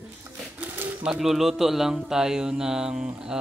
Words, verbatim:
Magluluto lang tayo ng uh,